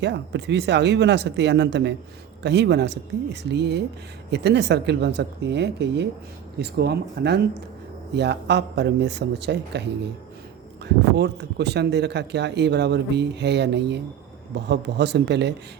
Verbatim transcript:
क्या पृथ्वी से आगे भी बना सकते हैं अनंत में, कहीं बना सकते हैं। इसलिए इतने सर्किल बन सकते हैं कि ये इसको हम अनंत या अपरिमेय समुच्चय कहेंगे। फोर्थ क्वेश्चन दे रखा, क्या ए बराबर बी है या नहीं है। बहुत बहुत सिंपल है,